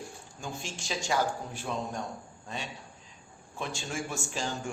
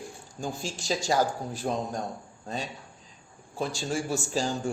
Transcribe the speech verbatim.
Não fique chateado com o João, não, né? Continue buscando